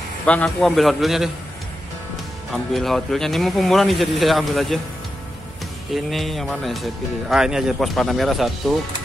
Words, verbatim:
Bang, aku ambil Hot Wheels-nya deh. Ambil Hot Wheels-nya. Ini mumpung murah nih, jadi saya ambil aja. Ini yang mana ya saya pilih? Ah, ini aja Pos Panamera satu.